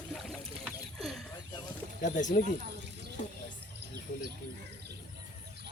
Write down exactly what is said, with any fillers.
Ya, ¿te decimos aquí?